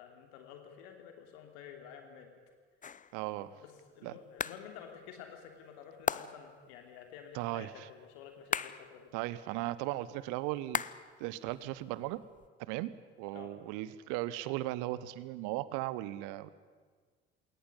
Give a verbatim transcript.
انت الغلطه فيها تبقى كل سنه طيب العام مات. اه بس لا المهم انت ما بتحكيش عن نفسك ليه؟ ما تعرفني انت اصلا يعني هتعمل ايه في طيب حياتك وشغلك ماشي ازاي الفتره دي؟ طيب انا طبعا قلت لك في الاول اشتغلت شويه في البرمجه. تمام. اه و- وال- والشغل بقى اللي هو تصميم المواقع وال-